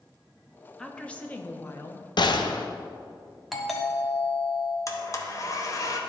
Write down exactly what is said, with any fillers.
After sitting a while,